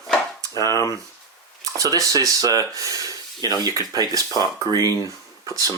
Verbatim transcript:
Um, so this is, uh, you know, you could paint this part green, put some